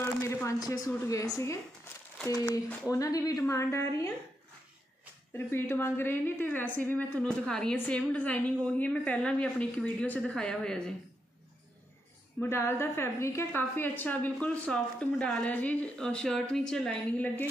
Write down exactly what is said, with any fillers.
मेरे पाँच छे सूट गए सीगे ते उन्हां दी भी डिमांड आ रही है, रिपीट मंग रहे हैं। तो वैसे भी मैं तुहानूं दिखा रही हूँ, सेम डिज़ाइनिंग उही है, मैं पहला भी अपनी एक वीडियो से दिखाया हुआ जी। मुडाल का फैब्रिक है, काफ़ी अच्छा, बिल्कुल सॉफ्ट मुडाल है जी। शर्ट नीचे लाइनिंग लगे।